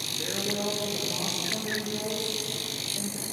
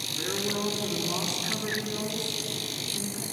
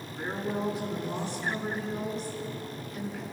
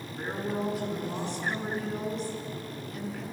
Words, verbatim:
Rear wheels on the moss covered wheels.